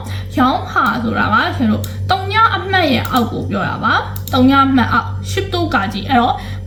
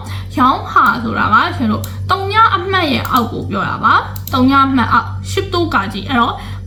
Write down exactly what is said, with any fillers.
ရောင်းဟာဆိုတာကရှင်တို့သုံးညအမှတ်ရဲ့အောက်ကိုပြောတာပါသုံးညအမှတ်အောက်ရှစ်တူကာကြီးအဲ့တော့